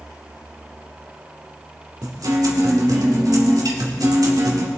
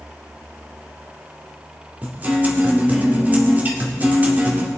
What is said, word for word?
(no speech)